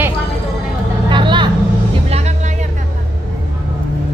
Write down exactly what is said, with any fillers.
Carla, di belakang layar Carla.